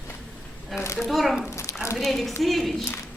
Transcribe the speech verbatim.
в котором Андрей Алексеевич